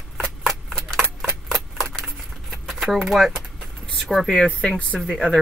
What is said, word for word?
for what Scorpio thinks of the other